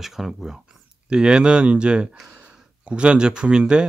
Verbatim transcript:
하고요. 근데 얘는 이제 국산 제품인데